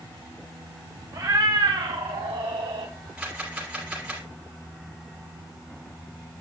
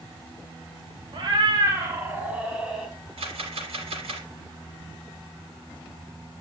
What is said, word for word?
(no speech)